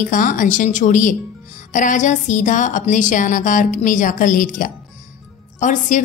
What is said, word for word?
का अनशन छोड़िए। राजा सीधा अपने शयनागार में जाकर लेट गया और सिर